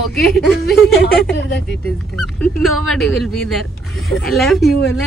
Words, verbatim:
Okay, to me after that it is good. Nobody will be there. I love you.